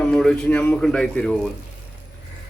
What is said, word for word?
നമ്മളോട് ചോദിച്ചു, ഞമ്മക്ക് ഉണ്ടായി തരുമോ?